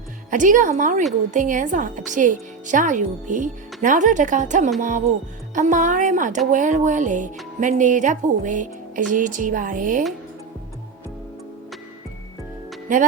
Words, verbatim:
အဓိကအမားတွေကိုသင်ခန်းစာအဖြစ်ရယူပြီးနောက်ထပ်တစ်ခါထပ်မမှားဖို့အမားထဲမှာတဝဲဝဲလေမနေတတ်ဖို့ပဲအရေးကြီးပါတယ်